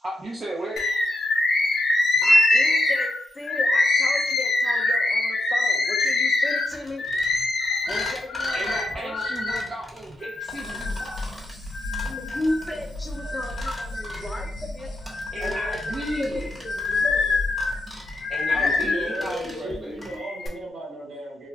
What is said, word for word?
Uh, you said where? I'm in that city. I told you that, Tonyo, on the phone. What can you send it to me? And I asked you what about in that city you was. You said you was gonna call me, right? And I did. And I did.